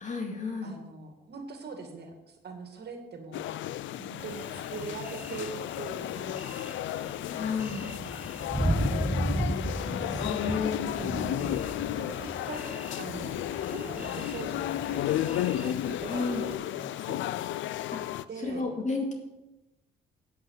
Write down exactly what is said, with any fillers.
はいはい。あの、ほんとそうですね。すあの、それってもう、ほんとに作り上げていくものですから。はい。そうですね。あの、そうですね。うん。それはお勉